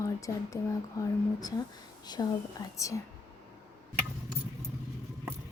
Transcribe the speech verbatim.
ঘর ঝাড় দেওয়া, ঘর মোছা সব আছে।